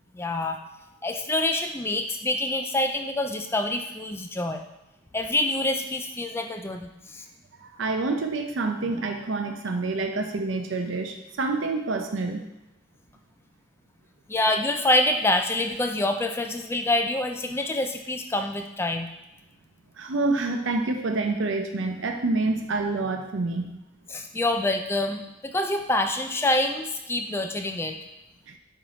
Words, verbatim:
Yeah, exploration makes baking exciting because discovery fuels joy. Every new recipe feels like a journey. I want to bake something iconic someday, like a signature dish, something personal. Yeah, you'll find it naturally because your preferences will guide you, and signature recipes come with time. Oh, thank you for the encouragement. It means a lot for me. You're welcome. Because your passion shines, keep nurturing it.